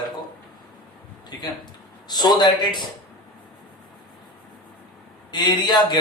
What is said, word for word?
को, ठीक है, सो दैट इट्स एरिया